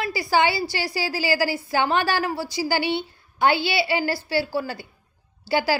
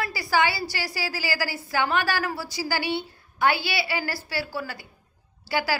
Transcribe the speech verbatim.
ఎటువంటి సాయం చేసేది లేదని సమాధానం వచ్చిందని ఐఏఎన్ఎస్ పేర్కొన్నది. గత